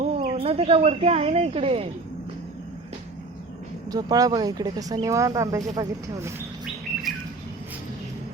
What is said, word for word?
हो ना, ते का वरती आहे ना इकडे झोपाळा बघा. इकडे कसं निवांत आंब्याच्या बागेत ठेवलं.